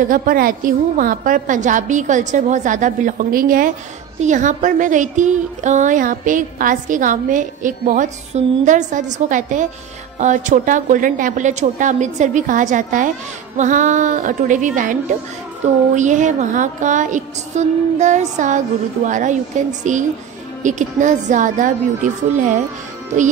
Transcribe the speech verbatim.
जगह पर रहती हूँ वहाँ पर पंजाबी कल्चर बहुत ज़्यादा बिलोंगिंग है। तो यहाँ पर मैं गई थी, यहाँ पे एक पास के गांव में एक बहुत सुंदर सा जिसको कहते हैं छोटा गोल्डन टेम्पल या छोटा अमृतसर भी कहा जाता है, वहाँ टुडे वी वेंट। तो ये है वहाँ का एक सुंदर सा गुरुद्वारा, यू कैन सी ये कितना ज़्यादा ब्यूटीफुल है। तो ये